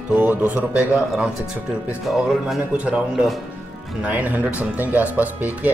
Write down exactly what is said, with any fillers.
तो दो सौ रुपये का, अराउंड सिक्स फिफ्टी रुपीज़ का। ओवरऑल मैंने कुछ अराउंड नाइन हंड्रेड समथिंग के आसपास पे किया